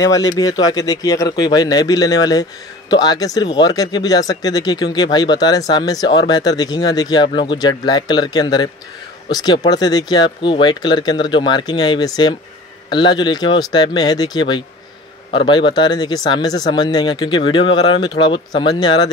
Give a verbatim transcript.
वाले भी है तो आके देखिए। अगर कोई भाई नए भी लेने वाले हैं तो आके सिर्फ गौर करके भी जा सकते हैं देखिए, क्योंकि भाई बता रहे हैं सामने से और बेहतर दिखेगा। देखिए आप लोगों को जेट ब्लैक कलर के अंदर है, उसके ऊपर से देखिए आपको वाइट कलर के अंदर जो मार्किंग है वो सेम अल्लाह जो लिखे हुआ उस टाइप में है देखिए भाई। और भाई बता रहे हैं देखिए सामने से समझ नहीं आएगा, क्योंकि वीडियो में वगैरह में भी थोड़ा बहुत समझ नहीं आ रहा।